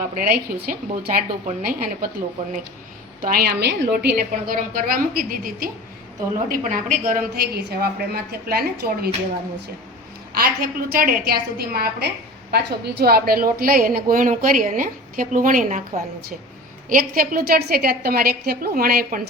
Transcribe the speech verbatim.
આપણે રાખ્યું છે, બહુ જાડું પણ નહીં અને પતલું પણ નહીં. તો અહીંયા મેં લોઢીને પણ ગરમ કરવા મૂકી દીધી હતી. તો લોઢી પણ આપણી ગરમ થઈ ગઈ છે. હવે આપણે એમાં થેપલાને ચોળવી દેવાનું છે. આ થેપલું ચડે ત્યાં સુધીમાં આપણે પાછો બીજો આપણે લોટ લઈ અને ગોયણું કરી અને થેપલું વણી નાખવાનું છે. એક થેપલું ચડશે ત્યાં તમારે એક થેપલું વણાઈ પણ